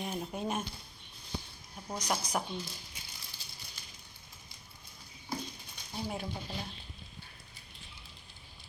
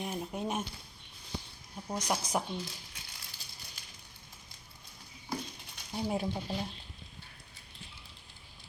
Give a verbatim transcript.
Ayan, okay na. Tapos, saksak mo. Ay, mayroon pa pala.